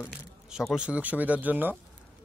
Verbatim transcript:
সকল সুযোগ সুবিধার জন্য